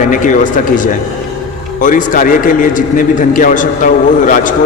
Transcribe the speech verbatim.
रहने की व्यवस्था की जाए और इस कार्य के लिए जितने भी धन की आवश्यकता हो वो राजकोष